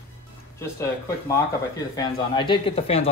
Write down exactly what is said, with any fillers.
Just a quick mock-up. I threw the fans on. I did get the fans on